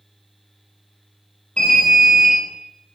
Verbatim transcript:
(no speech)